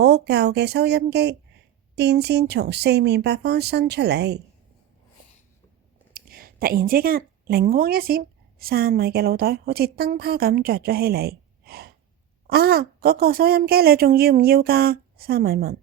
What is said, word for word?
好舊嘅收音機，電線從四面八方伸出嚟。突然之間，靈光一閃，山米嘅腦袋好似燈泡咁着咗起嚟。啊，嗰個收音機你仲要唔要㗎？山米問。